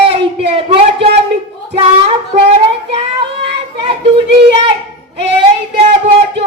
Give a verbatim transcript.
এই দেব জমি চা করে যাওয়া দুনিয়ায় এই দেব